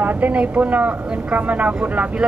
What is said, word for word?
Atenei până în Camena Vârla.